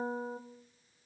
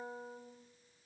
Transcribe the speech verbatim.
(no speech)